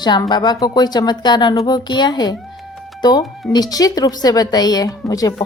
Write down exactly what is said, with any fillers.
श्याम बाबा को कोई चमत्कार अनुभव किया है तो निश्चित रूप से बताइए, मुझे